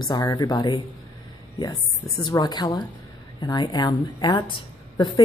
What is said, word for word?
are everybody. Yes, this is Raquella, and I am at the